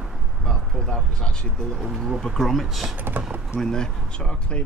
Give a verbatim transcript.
what I've pulled out is actually the little rubber grommets coming there. So I'll clean